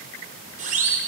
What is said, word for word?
(no speech)